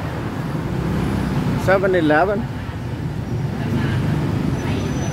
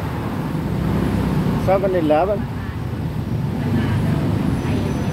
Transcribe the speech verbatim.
seven eleven.